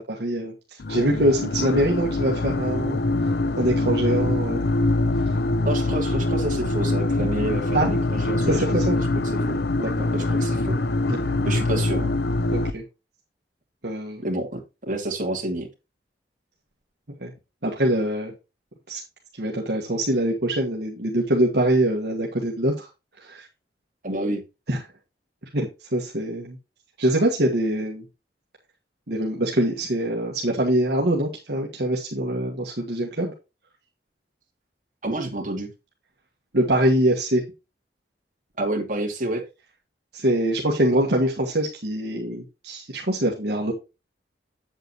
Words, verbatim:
Paris, heu, j'ai vu que c'est c'est la mairie, non, qui va faire un un écran géant, heu Non, je crois je crois je crois ça c'est faux ça, que la mairie va faire un Ah! écran géant sur Ça, la c'est vrai ça? chaussée, je crois que c'est faux. D'accord. Ouais, je crois que c'est faux, mais je suis pas sûr. OK. Heu Mais bon, hein, reste à se renseigner. Ouais. Après le ce ce qui va être intéressant aussi l'année prochaine, les les deux clubs de Paris, heu, l'un à côté de l'autre. Ah bah oui. Ça c'est je sais pas s'il y a des des ru parce que c'est, heu, c'est la famille Arnault, non, qui fait qui investit dans le dans ce deuxième club? Ah moi j'ai pas entendu. Le Paris FC. Ah ouais, le Paris FC, ouais. C'est je pense qu'il y a une grande famille française qui qui je pense c'est la famille Arnault.